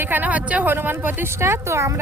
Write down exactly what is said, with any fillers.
এখানে হচ্ছে হনুমান প্রতিষ্ঠা। তো আমরা